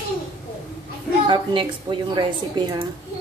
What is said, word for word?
Up next po yung recipe ha.